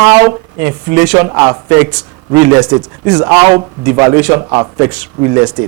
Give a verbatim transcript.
how inflation affects real estate. This is how devaluation affects real estate.